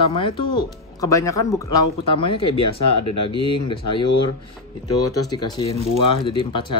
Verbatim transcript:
Utamanya tuh kebanyakan lauk utamanya kayak biasa, ada daging, ada sayur, itu terus dikasihin buah, jadi empat